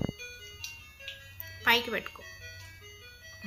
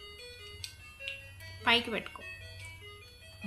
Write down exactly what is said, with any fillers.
పైకి పెట్టుకో.